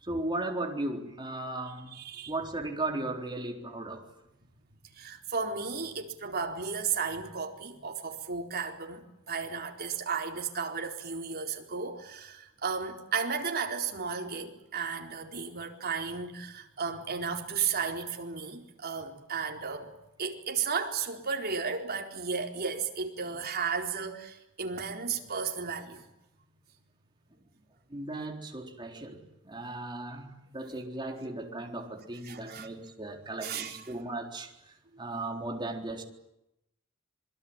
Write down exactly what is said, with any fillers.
So, what about you? Um, what's the record you're really proud of? For me, it's probably a signed copy of a folk album by an artist I discovered a few years ago. Um, I met them at a small gig, and uh, they were kind um, enough to sign it for me. Um, and uh, it, it's not super rare, but yeah, yes, it uh, has uh, immense personal value. That's so special. Uh, that's exactly the kind of a thing that makes uh, collecting so much uh, more than just